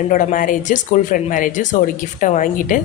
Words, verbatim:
ஃப்ரெண்டோட marriage, school friend marriage. So ஒரு கிஃப்ட்டை வாங்கிட்டு